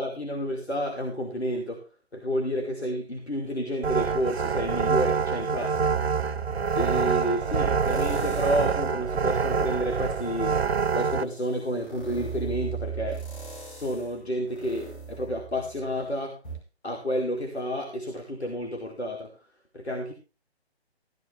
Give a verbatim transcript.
alla fine all'università è un complimento, perché vuol dire che sei il più intelligente del corso, sei il migliore che c'è in classe. E sì, ovviamente però appunto non si possono prendere questi, queste persone come punto di riferimento, perché sono gente che è proprio appassionata a quello che fa e soprattutto è molto portata, perché anche